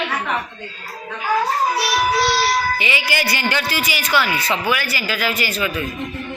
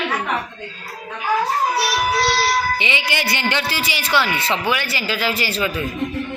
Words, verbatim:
ఏ కే gender తూ change कोनी सब बेले जेंडर जाऊ चेंज कर दो।